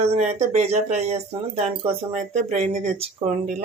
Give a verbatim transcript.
రోజు నేనైతే బేజా ఫ్రై చేస్తున్నాను. దానికోసం అయితే బ్రెయిన్ తెచ్చుకోండి.